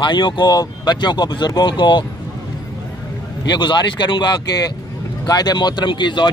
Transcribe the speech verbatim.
भाइयों को, बच्चों को, बुजुर्गों को ये गुजारिश करूंगा कि कायदे मोहतरम की